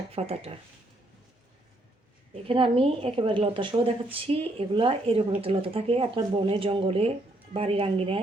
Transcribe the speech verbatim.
পাতাটা এখানে আমি একেবারে লতা সহ দেখাচ্ছি। এগুলা এরকম একটা লতা থাকে আপনার বনে জঙ্গলে বাড়ির আঙ্গিনায়